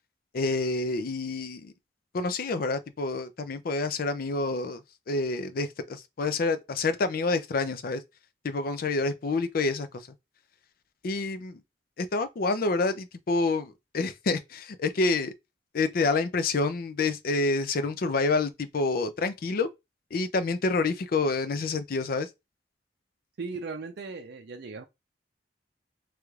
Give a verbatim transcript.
Eh, y conocidos, ¿verdad? Tipo, también puedes hacer amigos, eh, de extra- puedes ser, hacerte amigo de extraños, ¿sabes? Tipo con servidores públicos y esas cosas. Y estaba jugando, ¿verdad? Y tipo, es que eh, te da la impresión de eh, ser un survival tipo tranquilo y también terrorífico en ese sentido, ¿sabes? Sí, realmente eh, ya llegué.